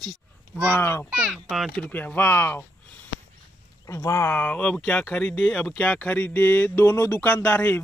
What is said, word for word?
पच्चीस, वाह पाँच रुपया, वाह वाह। अब क्या खरीदे अब क्या खरीदे, दोनों दुकानदार है।